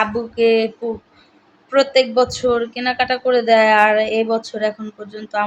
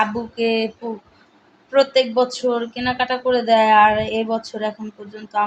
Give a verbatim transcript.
আব্বুকে প্রত্যেক বছর কেনাকাটা করে দেয়, আর এই বছর এখন পর্যন্ত